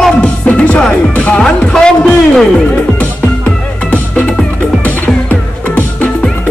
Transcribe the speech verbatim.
สิทธิชัยขานทองดี